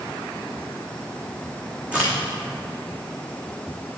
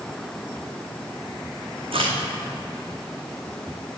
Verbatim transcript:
(no speech)